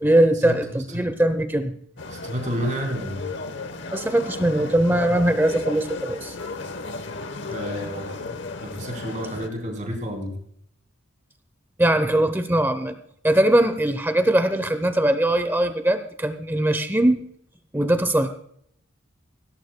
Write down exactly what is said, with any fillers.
وهي سا- التصوير اللي بتعمل بيه كده. استفدت منها. ما استفدتش منه، كان مع- منهج عايز اخلصه خلاص. آه، السكشن بقى والحاجات دي كانت ظريفة ولا؟ يعني كان لطيف نوعا ما. يعني تقريبا الحاجات الوحيده اللي خدناها تبع الاي اي اي بجد كان الماشين والداتا ساينس.